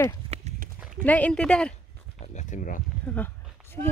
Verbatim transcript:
Nej, inte där. Lätt Imran. Ja.